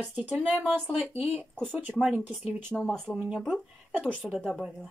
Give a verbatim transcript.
Растительное масло и кусочек маленький сливочного масла у меня был. Я тоже сюда добавила.